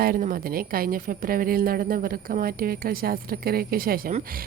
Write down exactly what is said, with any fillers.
ആയിരുന്നു അതിനെ കഴിഞ്ഞ ഫെബ്രുവരിയിൽ നടന്ന വൃക്ക മാറ്റിവെക്കൽ ശസ്ത്രക്രിയയ്ക്ക് ശേഷം